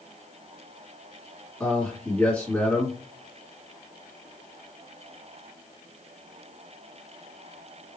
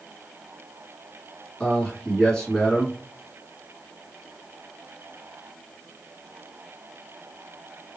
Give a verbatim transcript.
Uh, yes, madam.